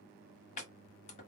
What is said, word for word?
(no speech)